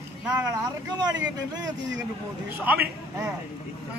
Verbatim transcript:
நாங்கள் அரக்கமாளிகை நிலையத்தை போது சுவாமி